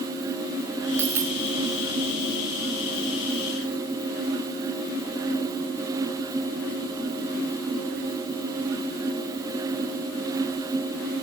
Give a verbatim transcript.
(no speech)